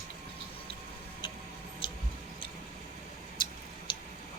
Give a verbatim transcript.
(no speech)